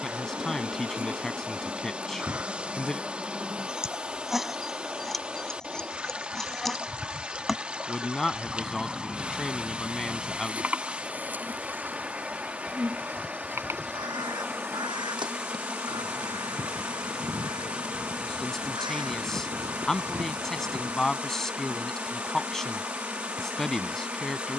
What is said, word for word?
spent his time teaching the Texan to pitch. And did would not have resulted in the training of a man to out. Instantaneous, amply attesting Barbara's skill in its concoction. Study this character.